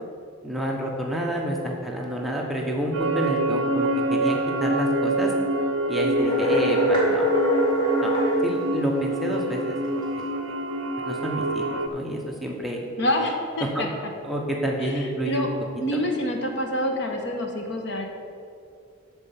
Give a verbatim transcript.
no han roto nada, no están jalando nada, pero llegó un punto en el que como que querían quitar las cosas y ahí sí dije: "Epa, no, no". Sí, lo pensé dos veces porque dije: "Pues no son mis hijos", ¿no? Y eso siempre como que también influye un Pero poquito. dime si no te ha pasado que a veces los hijos de